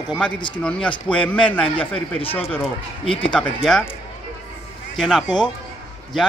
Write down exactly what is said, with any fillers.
Το κομμάτι της κοινωνίας που εμένα ενδιαφέρει περισσότερο είναι τα παιδιά. Και να πω για